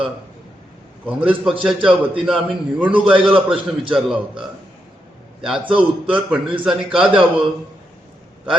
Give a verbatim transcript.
काँग्रेस पक्षाच्या वतीनं आम्ही निवडणूक आयोगाला प्रश्न विचारला होता, त्याचं उत्तर फडणवीसांनी का द्यावं?